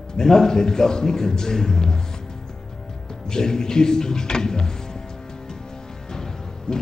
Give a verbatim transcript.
Mentre gachni kdzel manas. Bżel mitis tuż czyga.